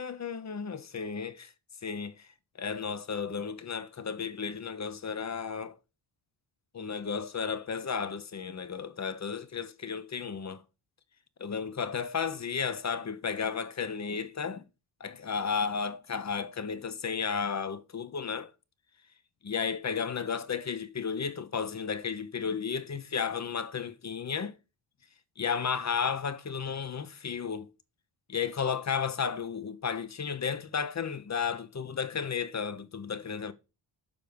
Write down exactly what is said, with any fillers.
Sim, sim. É, nossa, eu lembro que na época da Beyblade o negócio era. O negócio era pesado, assim. O negócio, tá, todas as crianças queriam ter uma. Eu lembro que eu até fazia, sabe? Eu pegava a caneta, a, a, a, a caneta sem a, o tubo, né? E aí pegava um negócio daquele de pirulito, um pauzinho daquele de pirulito, enfiava numa tampinha e amarrava aquilo num, num fio. E aí colocava, sabe, o, o palitinho dentro da, can, da, do tubo da caneta, do tubo da caneta.